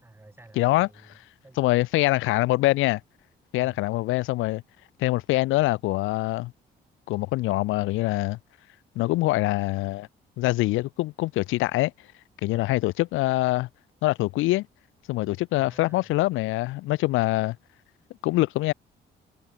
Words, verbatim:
Chỉ đó. Xong rồi phe thằng Khả là một bên nha, phe thằng Khả là một bên, xong rồi thêm một phe nữa là của của một con nhỏ mà kiểu như là nó cũng gọi là ra gì ấy, cũng cũng kiểu trị đại ấy, kiểu như là hay tổ chức ờ, nó là thủ quỹ ấy, xong rồi tổ chức uh, flash mob cho lớp này, nói chung là cũng lực lắm nha.